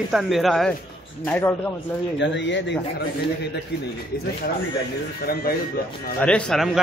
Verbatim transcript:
इतना अंधेरा है। नाइट आउट का मतलब ये है, ये देख शर्म खरीदे खरीदे की नहीं है इसमें, शर्म नहीं करनी, शर्म का। अरे शर्म का